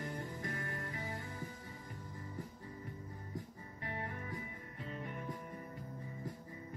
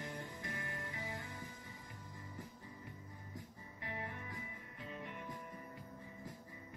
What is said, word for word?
(no speech)